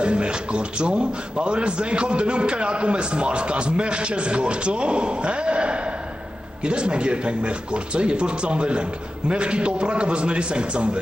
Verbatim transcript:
Մեղ գործում, ավելի զենքով դնում կրակում ես մարդկանց, մեղ չես գործում, հե? Գիտես մենք երբ ենք մեղ գործը, երբ որ ծնվել ենք, մեղքի տոպրակը վզներիս ենք ծնվել։